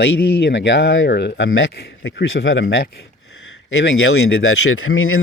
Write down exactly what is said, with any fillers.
lady and a guy, or a mech. They crucified a mech. Evangelion did that shit. I mean, in